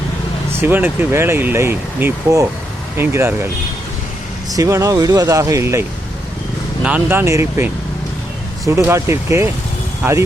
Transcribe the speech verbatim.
சிவனுக்கு வேலை இல்லை, நீ போ என்கிறார்கள். சிவனோ விடுவதாக இல்லை. நான் தான் எரிப்பேன், சுடுகாட்டிற்கே